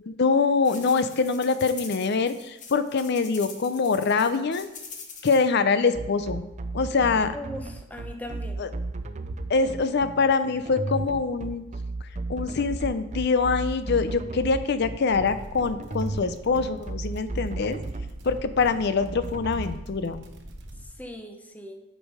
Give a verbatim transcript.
No, no, es que no me la terminé de ver porque me dio como rabia que dejara al esposo. O sea, Uf, a mí también. es, o sea, para mí fue como un, un sinsentido ahí. Yo, yo quería que ella quedara con, con su esposo, ¿sí me entendés? Porque para mí el otro fue una aventura. Sí, sí.